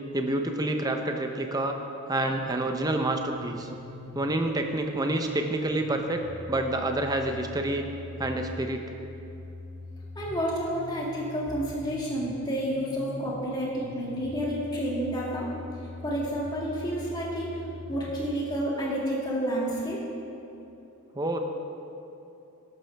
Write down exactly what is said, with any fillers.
a beautifully crafted replica, and an original masterpiece. One in technic, one is technically perfect, but the other has a history and a spirit. And what about the ethical consideration? The use of copyrighted material in training data. For example, it feels like a murky legal and ethical landscape. Oh,